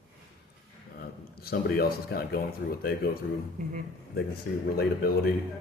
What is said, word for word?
uh, somebody else is kind of going through what they go through. Mm-hmm. They can see relatability